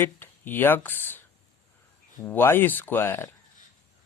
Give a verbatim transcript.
x Y square